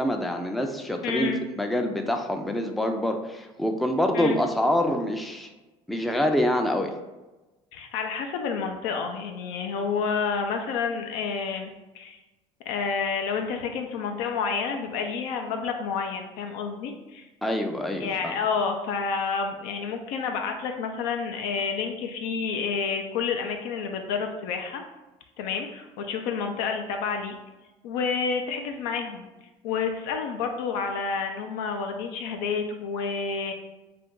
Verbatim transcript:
معتمدة، يعني ناس شاطرين في امم المجال بتاعهم بنسبة أكبر، ويكون برضو امم الأسعار مش مش غالية يعني أوي. على حسب المنطقة. يعني هو مثلا آه، آه، لو انت ساكن في منطقة معينة بيبقى ليها مبلغ معين، فاهم قصدي؟ أيوه أيوه يعني فاهم. اه ف يعني ممكن ابعت لك مثلا آه، لينك فيه آه، كل الاماكن اللي بتدرب سباحة، تمام، وتشوف المنطقة اللي تابعة ليك وتحجز معاهم، وتسألهم برضو على ان هم واخدين شهادات و